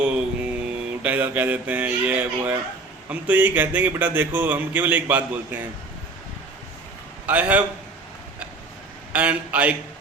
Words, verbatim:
उल्टा सीधा कह देते हैं, ये वो है। हम तो यही कहते हैं कि बेटा देखो, हम केवल एक बात बोलते हैं, आई हैव एंड आई